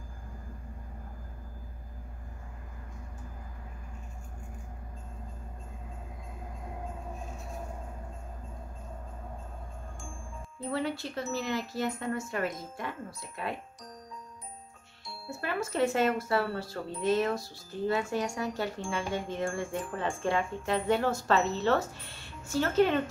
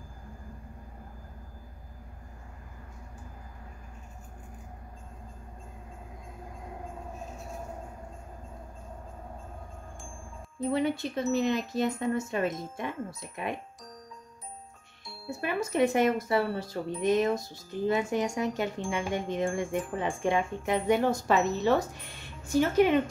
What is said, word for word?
Y bueno chicos, miren, aquí ya está nuestra velita, no se cae. Esperamos que les haya gustado nuestro video, suscríbanse, ya saben que al final del video les dejo las gráficas de los pabilos. Si no quieren